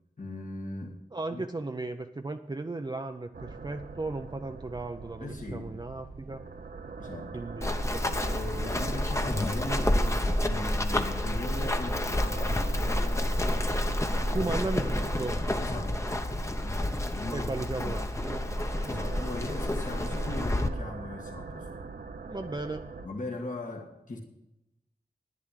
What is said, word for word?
Mm, Anche secondo me, perché poi il periodo dell'anno è perfetto, non fa tanto caldo, dato eh che sì, siamo in Africa, esatto. quindi si può fare tu mandami tutto, poi valutiamo un attimo. Allora, io questa cosa mi chiamo e siamo a posto. Va bene. Va bene, allora ti